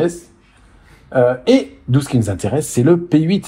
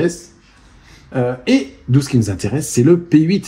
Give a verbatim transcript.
Euh, et d'où ce qui nous intéresse, c'est le P huit.